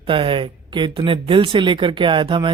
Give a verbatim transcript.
है कि इतने दिल से लेकर के आया था मैं